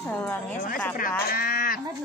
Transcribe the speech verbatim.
Bawangnya seperempat.